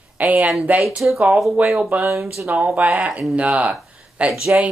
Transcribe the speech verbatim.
And they took all the whale bones and all that, and uh, that James